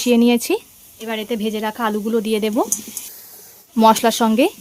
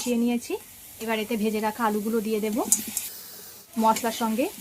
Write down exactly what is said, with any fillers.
কষিয়ে নিয়েছি। এবার এতে ভেজে রাখা আলুগুলো দিয়ে দেব। মশলার সঙ্গে